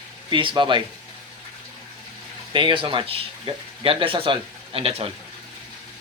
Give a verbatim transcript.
Peace, bye-bye. Thank you so much. God bless us all. And that's all.